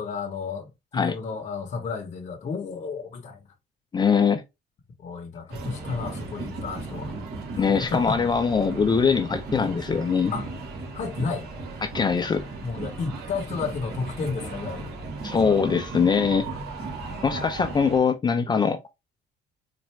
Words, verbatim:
があの、はい、のあのサプライズで出たと、おおみたいな。ねえ。おいだとしたらそこに来た人は。ねえ、しかもあれはもうブルーレイにも入ってないんですよね。あ、入ってない？入ってないです。もう行った人だけの特典ですかね。そうですね。もしかしたら今後何かの